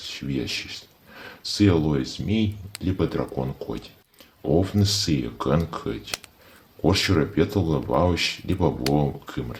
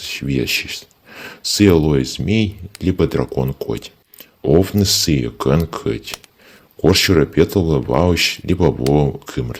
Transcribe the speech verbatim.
свiesis, сыалой змей, либо дракон-коть, овны сыя, кэн-кэть, корщура петала вауш, либо во кымр.